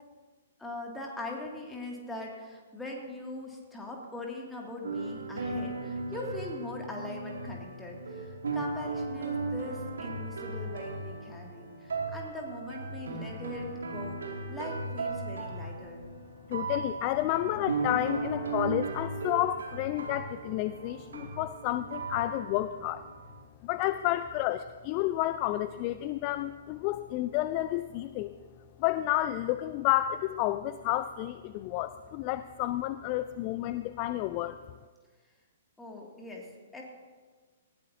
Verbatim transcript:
Uh, the irony is that when you stop worrying about being ahead, you feel more alive and connected. Comparison is this invisible weight we carry, and the moment we let it go, life feels very lighter. Totally. I remember a time in a college I saw a friend get recognition for something I had worked hard. But I felt crushed. Even while congratulating them, it was internally seething. But now looking back, it is obvious how silly it was to let someone else's moment define your worth. Oh, yes.